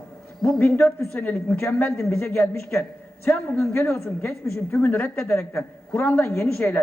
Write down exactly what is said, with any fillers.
Bu bin dört yüz senelik mükemmeldin bize gelmişken sen bugün geliyorsun geçmişin tümünü reddederekten Kur'an'dan yeni şeyler